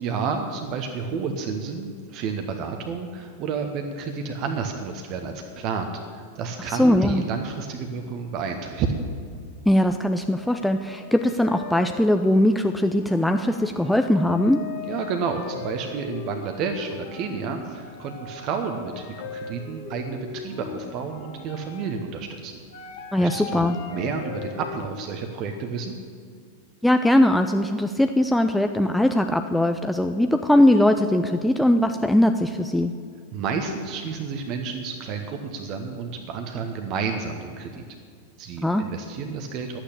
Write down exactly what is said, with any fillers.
Ja, zum Beispiel hohe Zinsen, fehlende Beratung oder wenn Kredite anders genutzt werden als geplant. Das Ach so, kann die ja. langfristige Wirkung beeinträchtigen. Ja, das kann ich mir vorstellen. Gibt es dann auch Beispiele, wo Mikrokredite langfristig geholfen haben? Ja, genau. Zum Beispiel in Bangladesch oder Kenia konnten Frauen mit Mikrokrediten eigene Betriebe aufbauen und ihre Familien unterstützen. Ah ja, Möchtest du super. mehr über den Ablauf solcher Projekte wissen? Ja, gerne. Also mich interessiert, wie so ein Projekt im Alltag abläuft. Also wie bekommen die Leute den Kredit und was verändert sich für sie? Meistens schließen sich Menschen zu kleinen Gruppen zusammen und beantragen gemeinsam den Kredit. Sie Ah. investieren das Geld